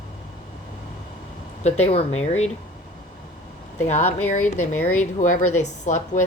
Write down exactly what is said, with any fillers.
But they were married. They got married. They married whoever they slept with